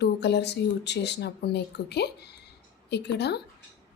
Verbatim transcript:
two colours use చేసినప్పుడు నెక్కి ఇక్కడ